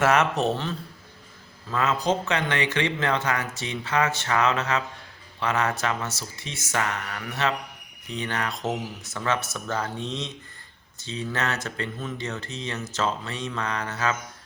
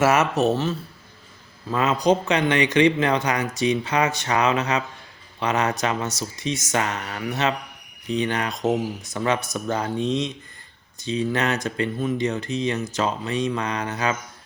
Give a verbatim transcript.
ครับผมมาพบกันในคลิปแนวทางจีนภาคเช้านะครับประจำวันศุกร์ที่สามนะครับมีนาคมสำหรับสัปดาห์นี้จีนน่าจะเป็นหุ้นเดียวที่ยังเจาะไม่มานะครับ